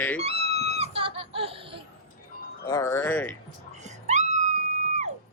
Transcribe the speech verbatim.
All right.